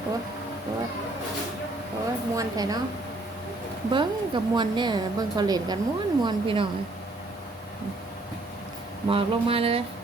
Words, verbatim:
โอ้โอ้โอ้มวนแท้เนาะเบิ้งกับมวนเนี่ยเบิ้งเขาเล่นกันม้วนม้วนพี่น้องหมอกลงมาเลย